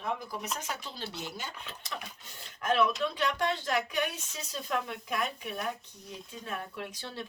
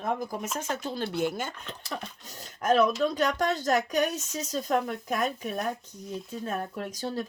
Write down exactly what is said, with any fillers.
Ah, comme ça, ça tourne bien. Hein? Alors, donc, la page d'accueil, c'est ce fameux calque-là qui était dans la collection de